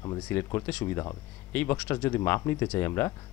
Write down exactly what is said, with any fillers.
আমাদের সিলেক্ট করতে সুবিধা হবে। এই বক্সটার যদি মাপ নিতে চাই আমরা,